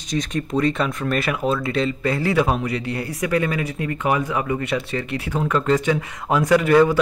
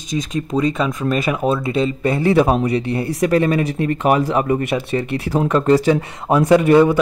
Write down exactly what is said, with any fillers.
चीज़ की पूरी कन्फर्मेशन और डिटेल पहली दफ़ा मुझे दी है। इससे पहले मैंने जितनी भी कॉल्स आप लोगों के साथ शेयर की थी तो उनका क्वेश्चन आंसर जो है वो